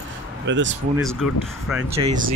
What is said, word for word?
where the Spoon is good franchisee.